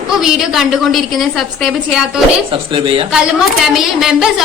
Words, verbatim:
ഇപ്പൊ വീഡിയോ കണ്ടുകൊണ്ടിരിക്കുന്ന subscribe ചെയ്യാത്തവര് subscribe ചെയ്യുക. കല്ലുമ്മ ഫാമിലി മെമ്പേഴ്സ്